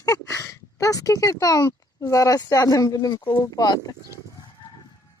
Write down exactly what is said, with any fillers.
Та скільки там? Зараз сядемо, будемо колупати.